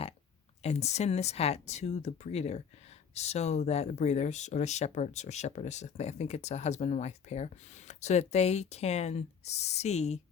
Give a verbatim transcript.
hat and send this hat to the breeder so that the breeders or the shepherds or shepherdess, I think it's a husband and wife pair, so that they can see